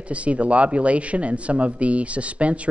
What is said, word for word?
to see the lobulation and some of the suspense